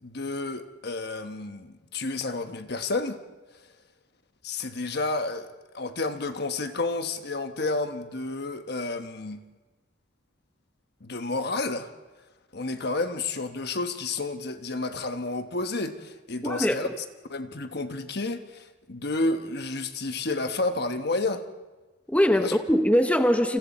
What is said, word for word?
de euh, tuer cinquante mille personnes, c'est déjà, euh, en termes de conséquences et en termes de, euh, de morale, on est quand même sur deux choses qui sont di- diamétralement opposées. Et Ouais, dans ce cas-là, mais c'est quand même plus compliqué de justifier la fin par les moyens. oui, mais Parce que oui, bien sûr, moi je suis